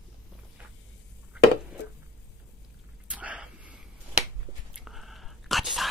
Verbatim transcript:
같이 사.